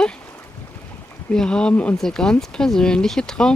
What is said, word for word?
Wir haben unsere ganz persönliche Traum.